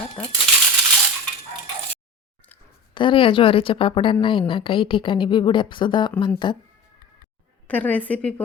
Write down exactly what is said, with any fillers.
तर या ज्वारीच्या पापड्यांना आहे ना काही ठिकाणी बिबड्यासुद्धा म्हणतात. तर रेसिपी